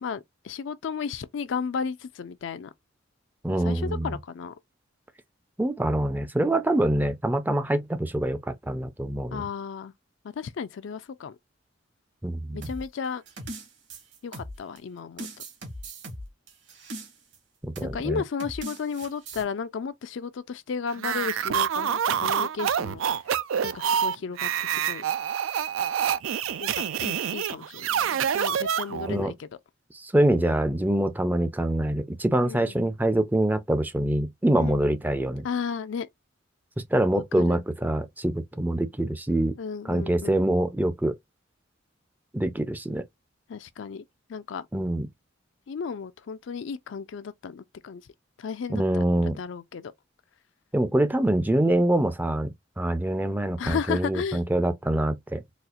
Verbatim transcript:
まあ、仕事も一緒に頑張りつつみたいな。う最初だからん。かな。どうだろうね。それは多分ね、たまたま入った部署が良かったんだと思うよ。あー、まあ確かにそれはそうかも。うん。めちゃめちゃ良かったわ、今思うと。そうだなんか今よね。その仕事に戻ったら、なんかもっと仕事として頑張れるし、なんかもっとコミュニケーション、なんかすごい広がってすごい、なんかいいかもしれない。でも絶対戻れないけど。そういう意味じゃ、自分もたまに考える。一番最初に配属になった部署に今うん。戻りたいよね。あーね、そしたらもっとうまくさ、仕事もできるし、うん関係性もよくできるしね。確かに。なんか、うん。今思うと本当にいい環境だったなって感じ。大変だっただろうけど。でもこれ多分じゅうねんごもさ、ああ、じゅうねんまえの環境いい環境だったなって